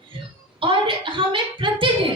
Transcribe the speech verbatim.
और हमें प्रतिदिन